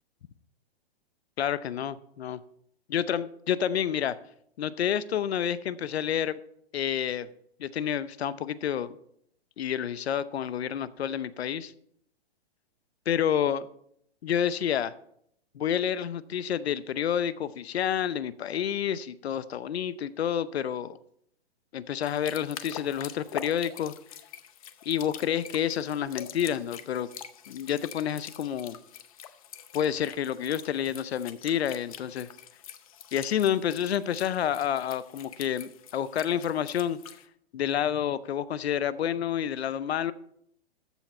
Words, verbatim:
Claro que no, no. Yo, tra- yo también, mira, noté esto una vez que empecé a leer, eh, yo tenía, estaba un poquito ideologizado con el gobierno actual de mi país, pero yo decía, voy a leer las noticias del periódico oficial de mi país y todo está bonito y todo, pero empezás a ver las noticias de los otros periódicos y vos crees que esas son las mentiras, ¿no? Pero ya te pones así como, puede ser que lo que yo esté leyendo sea mentira, entonces... Y así, ¿no? Entonces empezás a, a- a como que a buscar la información del lado que vos consideras bueno y del lado malo.